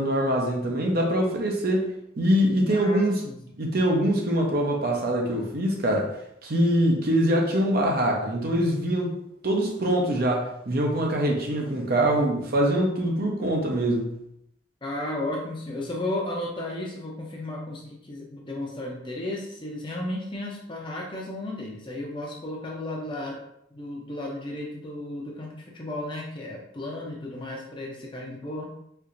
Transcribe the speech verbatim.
no armazém também, dá para oferecer. E, e tem alguns, e tem alguns que uma prova passada que eu fiz, cara, que, que eles já tinham barraca. Então eles vinham todos prontos já. Vinham com uma carretinha, com um carro, faziam tudo por conta mesmo. Ah, ótimo, senhor. Eu só vou anotar isso, vou confirmar com os que quiser demonstrar interesse, se eles realmente têm as barracas ou um deles. Aí eu posso colocar do lado lá, do, do lado direito do, do campo de futebol, né? Que é plano e tudo mais, para eles ficarem de boa.